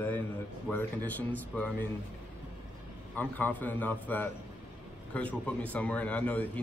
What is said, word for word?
in the weather conditions, but I mean, I'm confident enough that Coach will put me somewhere, and I know that he